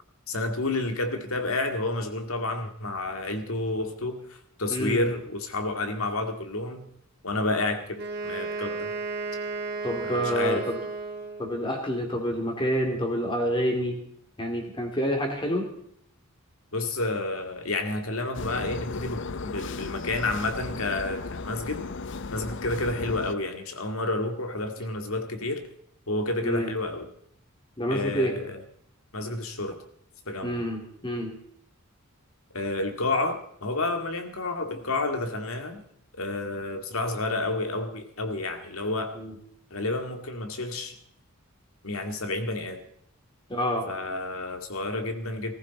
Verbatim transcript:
بس انا طول اللي كاتب الكتاب قاعد، هو مشغول طبعا مع عيلته واخته، امم. تصوير، واصحابه قاعدين مع بعض كلهم، وانا بقى قاعد كده متقدر. طب مش آه، عارف. طب طب الأكل، طب المكان، طب الأغاني، يعني كان في أي حاجة حلوة؟ بص آه، يعني هكلمك بقى ايه، نبتدي بال- بالمكان عامة، ك- كمسجد. مسجد كده كده حلو قوي يعني، مش أول مرة أروحه، حضرت فيه مناسبات كتير، وهو كده كده حلو امم. قوي. ده مسجد إيه؟ آه، مسجد الشرطة في التجمع. امم. امم. آه، القاعة هو بقى مليان قاعات. القاعة اللي دخلناها آه، بصراحة صغيرة قوي قوي قوي، يعني اللي هو غالبا ممكن ما تشيلش يعني سبعين بني آدم، اه. فصغيرة جدا جدا.